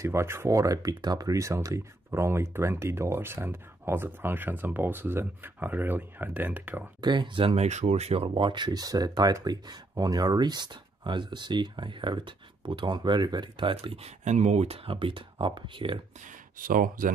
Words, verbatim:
The Watch four I picked up recently for only twenty dollars, and all the functions on both of them are really identical. Okay, then make sure your watch is uh, tightly on your wrist. As you see, I have it put on very very tightly, and move it a bit up here. So then